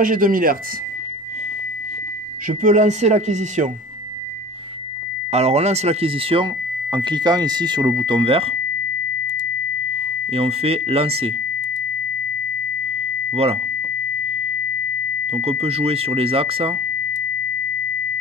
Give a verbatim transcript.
J'ai deux mille hertz. Je peux lancer l'acquisition. Alors on lance l'acquisition en cliquant ici sur le bouton vert. Et on fait lancer. Voilà. Donc on peut jouer sur les axes.